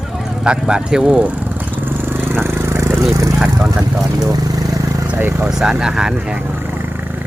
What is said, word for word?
ตักบาตรเทโวนะจะมีเป็นขั้นตอนขั้นตอนอยู่ใส่ข้าวสารอาหารแห้ง